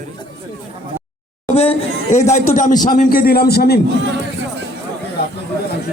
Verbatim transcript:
এই দায়িত্বটা আমি শামীমকে দিলাম। শামীম